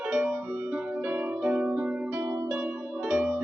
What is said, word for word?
(no speech)